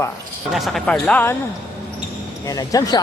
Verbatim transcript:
Nasa kay Parlan. Yan, nag-jump siya.